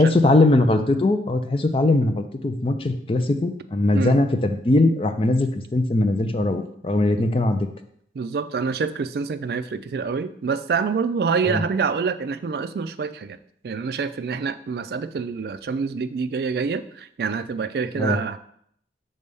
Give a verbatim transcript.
تحسه اتعلم من غلطته او تحسه اتعلم من غلطته في ماتش الكلاسيكو اما اتزنق في تبديل راح منزل كريستنسن ما نزلش اراوخو رغم ان الاثنين كانوا على الدكه. بالظبط، انا شايف كريستنسن كان هيفرق كتير قوي، بس انا برضو هي اه هرجع اقول لك ان احنا ناقصنا شويه حاجات. يعني انا شايف ان احنا مساله الشامبيونز ليج دي جايه جايه، يعني هتبقى كده كده اه